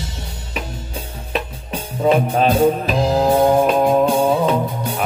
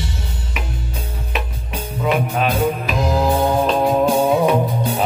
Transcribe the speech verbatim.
เพราะทารุณ